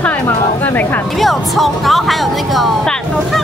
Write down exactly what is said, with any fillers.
菜吗？我刚才没看。里面有葱，然后还有那个蛋。好烫。